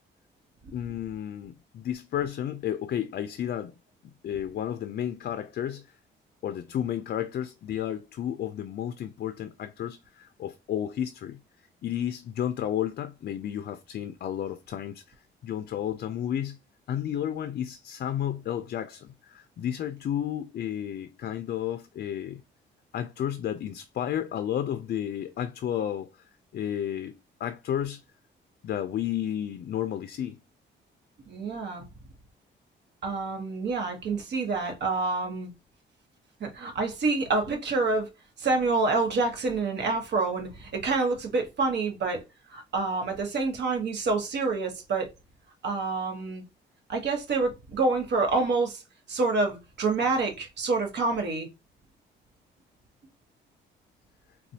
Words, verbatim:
mm, this person, uh, okay, I see that uh, one of the main characters, or the two main characters, they are two of the most important actors of all history. It is John Travolta. Maybe you have seen a lot of times John Travolta movies, and the other one is Samuel L. Jackson. These are two uh, kind of uh, actors that inspire a lot of the actual uh, actors that we normally see. Yeah. Um, yeah, I can see that. Um, I see a picture of Samuel L. Jackson in an afro, and it kind of looks a bit funny, but um, at the same time, he's so serious. But um, I guess they were going for almost sort of dramatic sort of comedy.